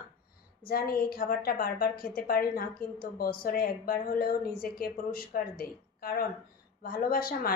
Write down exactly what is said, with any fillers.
জানি এই খাবারটা বারবার খেতে পারি না, কিন্তু বছরে একবার হলেও নিজেকে পুরস্কার দেই, কারণ ভালোবাসা